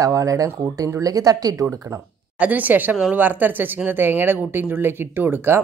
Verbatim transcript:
സവാളയുടെ കൂട്ടിൻ്റെ ഉള്ളിലേക്ക് തട്ടിയിട്ട് കൊടുക്കണം. അതിനുശേഷം നമ്മൾ വറുത്തരച്ച് വെച്ചിരിക്കുന്ന തേങ്ങയുടെ കൂട്ടിൻ്റെ ഉള്ളിലേക്ക് ഇട്ട് കൊടുക്കാം.